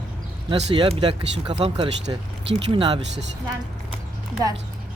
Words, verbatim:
Nasıl ya? Bir dakika, şimdi kafam karıştı. Kim kimin abisi? Ben. Ben.